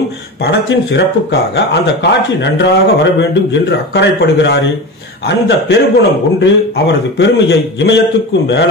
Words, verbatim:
படத்தின் சிறப்புக்காக அந்த காட்சி நன்றாக வர வேண்டும் என்று அக்கறைப்படுகிறாரே, அந்த பெருகுணம் ஒன்று அவரது பெருமையை இமயத்துக்கும் மேல